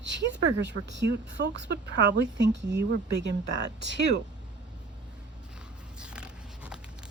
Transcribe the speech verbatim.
cheeseburgers were cute, folks would probably think you were big and bad too.